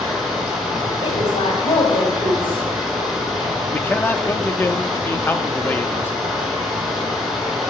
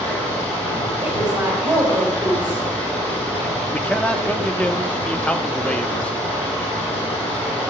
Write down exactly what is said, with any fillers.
It is not your day, please. We cannot come to him in out of the way it is.